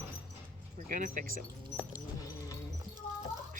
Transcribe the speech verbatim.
We're gonna fix it.